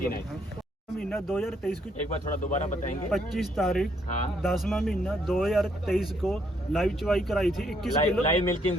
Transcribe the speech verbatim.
महीना दो हजार तेईस को एक बार थोड़ा दोबारा बताएंगे। पच्चीस तारीख हाँ। दसवां महीना दो हजार तेईस को लाइव चवाई कराई थी इक्कीस किलो लाइव मिल्किंग